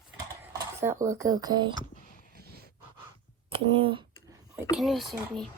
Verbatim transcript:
Does that look okay? Can you, can you see me?